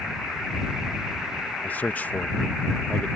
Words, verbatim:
I search for negative.